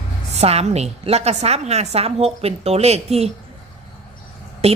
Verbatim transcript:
สามนี่แล้วก็สามห้าสามหกเป็นตัวเลขที่